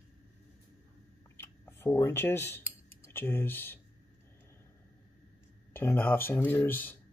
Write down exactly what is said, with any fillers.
four inches, which is ten and a half centimeters.